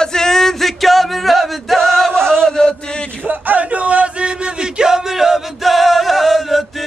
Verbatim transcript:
وازين ذي كاميرا بالدواء ذاتك عنو وازين ذي كاميرا بالدواء